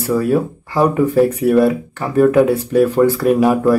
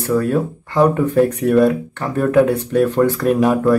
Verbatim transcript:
show you how to fix your computer display full screen not working.